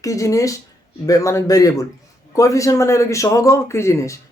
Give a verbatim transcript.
কি জিনিস, মানে ভেরিয়েবল। কোএফিসিয়েন্ট মানে হলো কি সহগ, কি জিনিস,